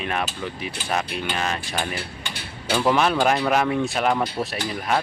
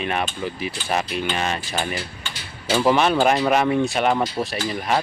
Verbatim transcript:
ina-upload dito sa aking uh, channel. Ganun pa man, maraming maraming salamat po sa inyo lahat.